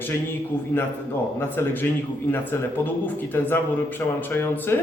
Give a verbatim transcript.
grzejników i na, no, na cele grzejników i na cele podłogówki, ten zawór przełączający.